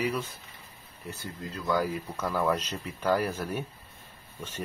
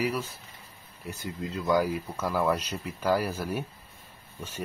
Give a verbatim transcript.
Amigos, esse vídeo vai pro canal Agipitaias ali. Você